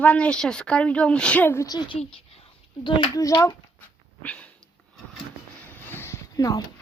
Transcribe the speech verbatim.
Ważne jeszcze skarbidło muszę wyczyścić dość dużo. No,